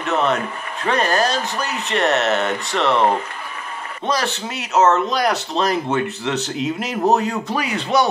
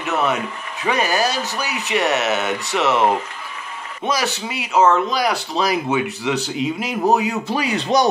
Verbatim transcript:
on translation. So let's meet our last language this evening. Will you please welcome